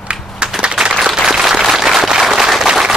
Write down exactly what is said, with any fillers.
(no speech)